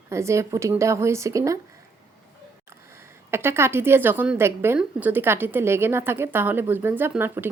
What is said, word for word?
যে পুটিংটা হয়েছে কিনা। একটা কাঠি দিয়ে যখন দেখবেন যদি কাঠিতে লেগে না থাকে তাহলে বুঝবেন যে আপনার পুটিং